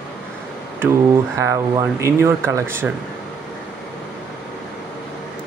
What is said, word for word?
to have one in your collection.